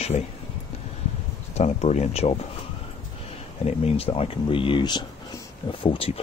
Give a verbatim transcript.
Actually, it's done a brilliant job, and it means that I can reuse a forty